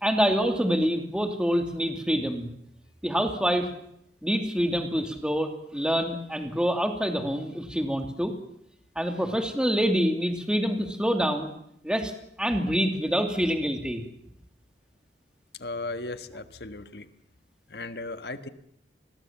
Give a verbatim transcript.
And I also believe both roles need freedom. The housewife needs freedom to explore, learn, and grow outside the home if she wants to. And the professional lady needs freedom to slow down, rest, and breathe without feeling guilty. Uh, yes, absolutely. And uh, I think